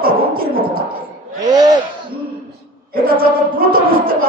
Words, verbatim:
হুমকির মতো থাকে। এটা যত দ্রুত বুঝতে পারবে